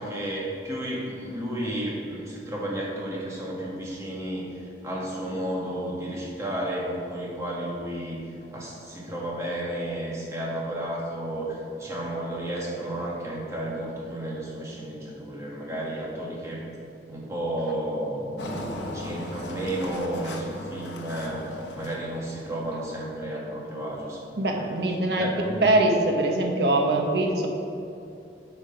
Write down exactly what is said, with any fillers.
che più i- lui mh, si trova gli attori che sono più vicini al suo modo di recitare o con i quali lui as- si trova bene, se ha lavorato, diciamo, lo riescono anche a entrare molto più nelle sue sceneggiature. Magari attori che un po' c'entrano meno sul film, eh, magari non si trovano sempre a proprio agio, secondo Beh, me. Midnight in Paris, per esempio, Owen Wilson